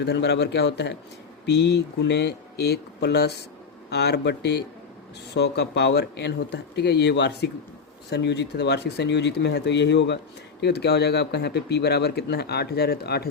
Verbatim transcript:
धन बराबर क्या होता है, पी गुने एक प्लस आर बटे सौ का पावर एन होता है। ठीक है, ये वार्षिक संयोजित है, तो वार्षिक संयोजित में है तो यही होगा। ठीक है, तो क्या हो जाएगा आपका यहाँ पे पी बराबर कितना है, आठ हज़ार है, तो आठ